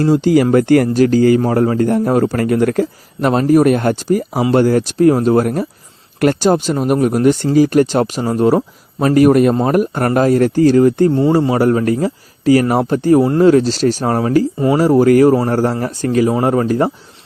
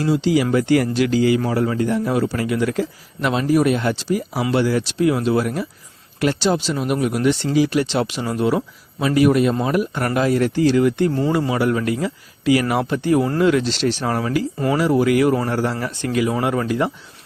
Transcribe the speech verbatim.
ஐநூற்றி எண்பத்தி அஞ்சு டிஐ மாடல் வண்டி தாங்க ஒரு பணிக்கு வந்திருக்கு. இந்த வண்டியோடைய ஹெச்பி ஐம்பது ஹெச்பி வந்து வருங்க. கிளச் ஆப்ஷன் வந்து உங்களுக்கு வந்து சிங்கிள் கிளச் ஆப்ஷன் வந்து வரும். வண்டியுடைய மாடல் ரெண்டாயிரத்தி இருபத்தி மூணு மாடல் வண்டிங்க. டிஎன் நாற்பத்தி ஒன்று ரெஜிஸ்ட்ரேஷன் ஆன வண்டி. ஓனர் ஒரே ஒரு ஓனர் தாங்க, சிங்கிள் ஓனர் வண்டி தான்.